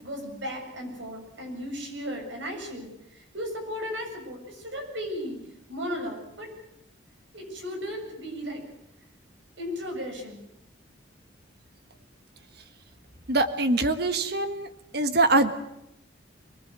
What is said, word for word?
goes back and forth, and you cheered and I cheered. You support and I support. It shouldn't be monologue, but it shouldn't be like interrogation. The interrogation is the